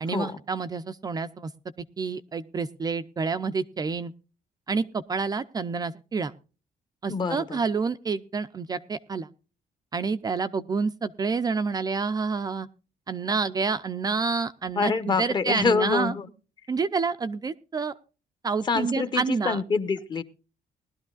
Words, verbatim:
आणि मग हो. हातामध्ये असं सोन्याचं मस्तपैकी एक ब्रेसलेट, गळ्यामध्ये चैन आणि कपाळाला चंदनाचा टिळा. असं बरं, बरं. घालून एक जण आमच्याकडे आला आणि त्याला बघून सगळेजण म्हणाले, "आहाहाहा! अन्ना आ गया, अन्ना, अन्ना अरे किधर बापरे! थे हो, अन्ना?" हो, हो. म्हणजे त्याला अगदीच अ, साउथ इंडियन संस्कृतीची अन्ना संकेत दिसले.